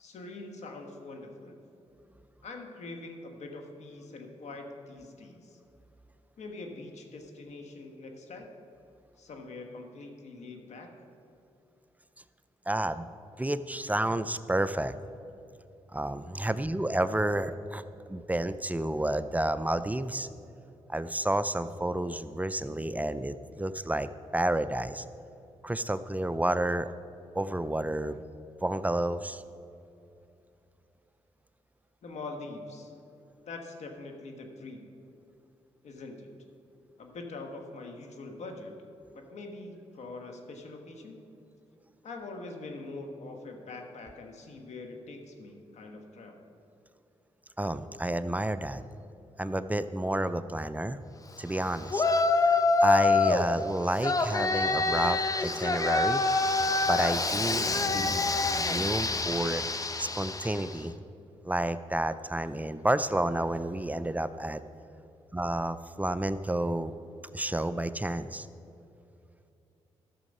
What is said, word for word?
Serene sounds wonderful. I'm craving a bit of peace and quiet these days. Maybe a beach destination next time? Somewhere completely laid back? Ah, beach sounds perfect. Um, have you ever been to uh, the Maldives? I saw some photos recently and it looks like paradise. Crystal clear water, over water bungalows. The Maldives. That's definitely the dream, isn't it? A bit out of my usual budget, but maybe for a special occasion? I've always been more of a backpack and see where it takes me kind of travel. Um, I admire that. I'm a bit more of a planner, to be honest. I uh, like having a rough itinerary, but I do leave room for spontaneity, like that time in Barcelona when we ended up at a flamenco show by chance.